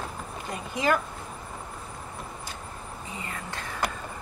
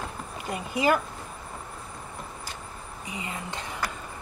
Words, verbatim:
thing here. And